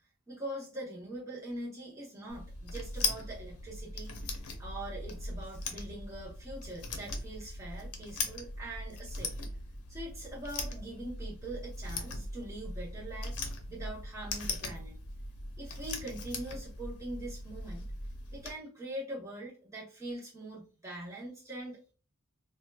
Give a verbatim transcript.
because the renewable energy is not just about the electricity, or it's about building a future that feels fair, peaceful, and safe. So it's about giving people a chance to live better lives without harming the planet. If we continue supporting this movement, we can create a world that feels more balanced and